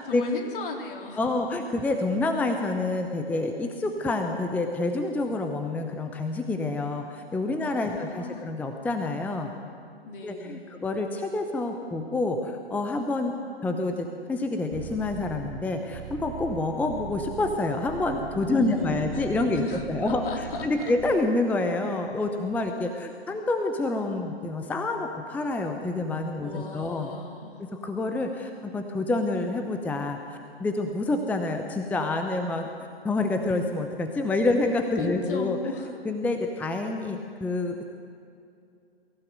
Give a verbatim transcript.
네. 정말 생소하네요. 어 그게 동남아에서는 되게 익숙한 되게 대중적으로 먹는 그런 간식이래요. 근데 우리나라에서는 사실 그런 게 없잖아요. 근데 네. 그거를 책에서 보고 어 한번 저도 이제 편식이 되게 심한 사람인데 '한번 꼭 먹어보고 싶었어요. 한번 도전해 봐야지.' 이런 게 있었어요. 근데 그게 딱 있는 거예요. 어 정말 이렇게 산더미처럼 이렇게 막 쌓아 놓고 팔아요, 되게 많은 곳에서. 와. 그래서 그거를 '한번 도전을 해 보자.' 근데 좀 무섭잖아요. '진짜 안에 막 병아리가 들어 있으면 어떡하지?' 막 이런 생각도 들고. 그쵸. 근데 이제 다행히 그